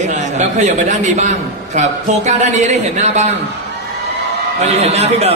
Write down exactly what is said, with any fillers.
แล้วขยับไปด้านนี้บ้างครับโพก้าด้านนี้ได้เห็นหน้าบ้างอันนี้เห็นหน้าพี่แบบ